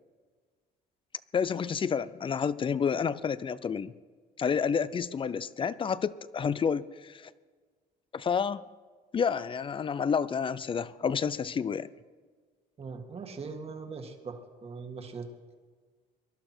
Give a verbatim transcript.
لا يوسف ما كنتش نسيه فعلا. انا حاطط التانيين انا مقتنع التانيين افضل منه على اتليست تو ماي ليست. يعني انت حطيت هانتلوي ف يا يعني انا انا معلقت انا انسى ده او مش انسى اسيبه يعني. ماشي ماشي براحتك ماشي.